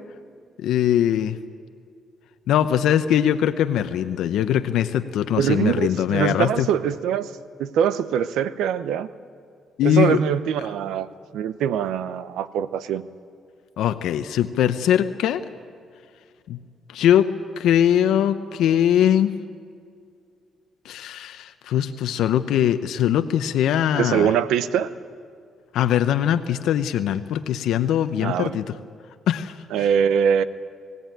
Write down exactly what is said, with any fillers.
Y... No, pues sabes que yo creo que me rindo. Yo creo que en este turno ¿Te sí me rindo. rindes? Me Pero estabas, agarraste. su- estabas, estabas súper cerca ya. Y... Eso es mi última, mi última aportación. Ok, súper cerca. Yo creo que... Pues, pues solo que, solo que ¿Tienes alguna sea... pista? A ver, dame una pista adicional porque si ando bien Ah, bueno. perdido. Eh,